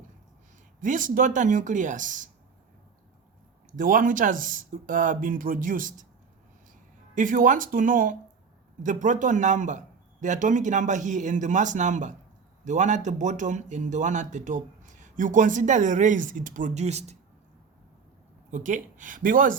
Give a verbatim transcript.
This daughter nucleus, the one which has uh, been produced, if you want to know the proton number, the atomic number here, and the mass number, the one at the bottom and the one at the top, you consider the rays it produced. Okay? Because